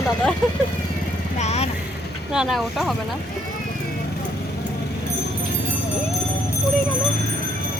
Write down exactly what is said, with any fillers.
দাদা না না না ওটা হবে না।